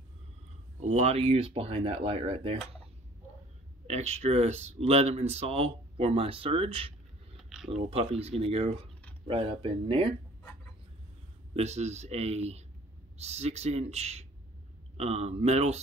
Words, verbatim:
A lot of use behind that light right there. Extra Leatherman saw for my Surge. Little puppy's gonna go right up in there. This is a six inch um, metal